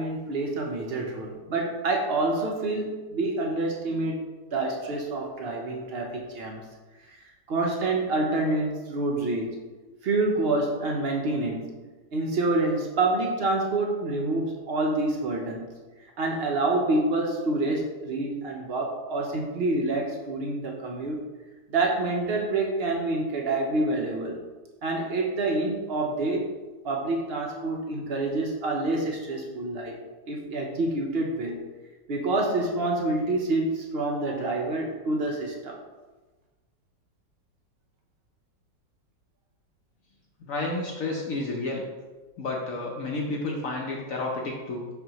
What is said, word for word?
plays a major role, but I also feel we underestimate the stress of driving traffic jams, constant alternates road rage, fuel cost and maintenance, insurance. Public transport removes all these burdens and allow people to rest, read and work or simply relax during the commute. That mental break can be incredibly valuable. And at the end of the day, public transport encourages a less stressful life if executed well because responsibility shifts from the driver to the system. Driving stress is real, but uh, many people find it therapeutic too.